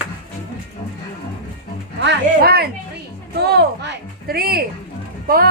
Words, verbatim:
One, two, three, four.